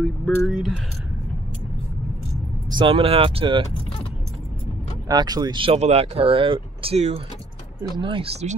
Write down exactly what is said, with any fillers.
buried. So I'm gonna have to actually shovel that car out too. There's nice. There's